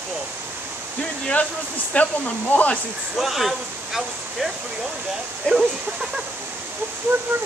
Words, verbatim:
Well, dude, you're not supposed to step on the moss. It's slippery. Well, I was, I was carefully on that. It was. It's slippery.